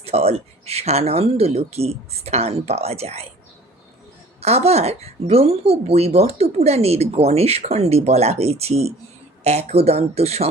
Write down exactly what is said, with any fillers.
স্থল সানন্দলোকে স্থান পাওয়া যায়। আবার ব্রহ্ম বৈবর্ত পুরাণের গণেশ খণ্ডে বলা হয়েছে, একদন্ত